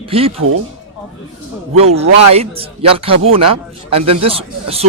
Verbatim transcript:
people will ride yarkabuna, and then this